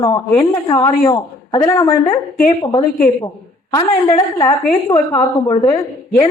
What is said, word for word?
என்ன காரியம், அதெல்லாம் நம்ம வந்து கேட்போம், பதில் கேட்போம். ஆனா இந்த இடத்துல பேதுருவை பார்க்கும் பொழுது